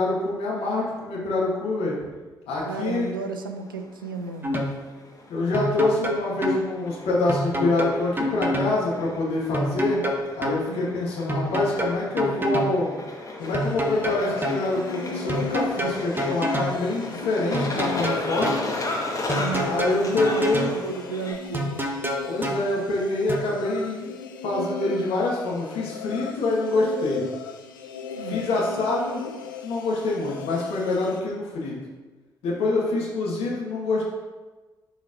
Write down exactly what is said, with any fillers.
Eu comer amargo, comer pirarucu, velho. Aqui. Ai, eu adoro essa muquequinha, mano. Eu já trouxe uma vez uns pedaços de pirarucu aqui pra casa pra poder fazer. Aí eu fiquei pensando, rapaz, como é que eu vou. Como é que eu vou preparar esse pirarucu aqui? Se eu nunca fiz, porque é uma carne bem diferente da minha forma. Aí eu peguei. Pois é, eu peguei e acabei fazendo ele de várias formas. Fiz frito, aí não gostei. Fiz assado, não gostei muito, mas foi melhor do que no frito. Depois eu fiz cozido, não gostei.